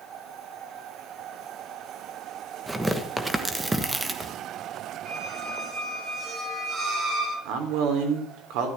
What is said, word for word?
I'm willing to call